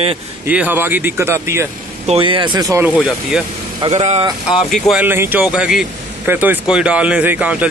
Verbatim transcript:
ये हवा की दिक्कत आती है तो ये ऐसे सॉल्व हो जाती है। अगर आ, आपकी कोयल नहीं चौक हैगी फिर तो इसको ही डालने से ही काम चल